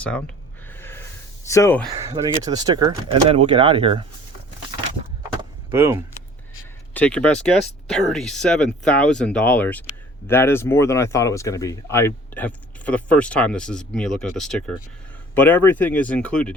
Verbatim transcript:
sound. So let me get to the sticker and then we'll get out of here. Boom. Take your best guess, thirty-seven thousand dollars. That is more than I thought it was going to be. I have, for the first time, this is me looking at the sticker, but everything is included.